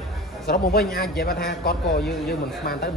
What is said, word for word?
sau đó một bên ai vậy ba tha con cô như như mình mang tới